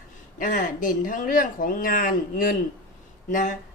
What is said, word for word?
อ่าเด่นทั้งเรื่องของงานเงินนะ